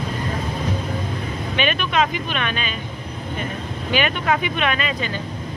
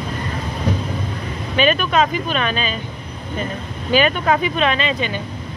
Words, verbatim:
मेरे तो काफ़ी पुराना है चैनल मेरा तो काफ़ी पुराना है चैनल